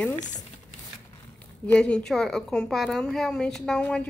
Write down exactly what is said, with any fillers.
E a gente, ó, comparando, realmente dá uma